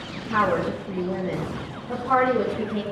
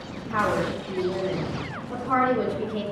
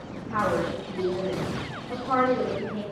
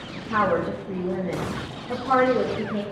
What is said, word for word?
Howard, to be women. The party was to take